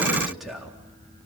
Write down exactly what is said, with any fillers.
to tell.